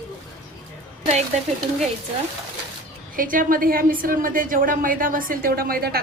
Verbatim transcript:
एकदा फेटून घ्यायचं. ह्याच्यामध्ये ह्या मिश्रणमध्ये जेवढा मैदा बसेल तेवढा मैदा टाक